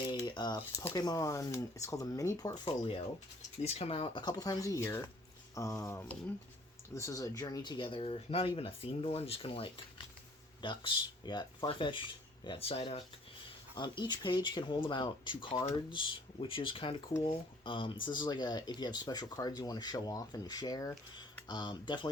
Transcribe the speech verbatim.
a uh, Pokemon, it's called a mini portfolio. These come out a couple times a year. Um, this is a Journey Together, not even a themed one, just kind of like ducks. We got Farfetch'd, we got Psyduck. Um, each page can hold about two cards, which is kind of cool. Um, so this is like a, if you have special cards you want to show off and share, um, definitely